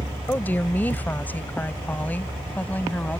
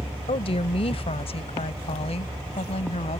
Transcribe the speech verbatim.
Oh dear me, Frosty, cried Polly, huddling her up